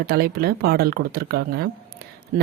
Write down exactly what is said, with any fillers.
தலைப்பில் பாடல் கொடுத்துருக்காங்க.